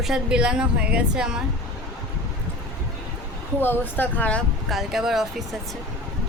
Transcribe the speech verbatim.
প্রসাদ বিলানো হয়ে গেছে আমার। খুব অবস্থা খারাপ, কালকে আবার অফিস আছে।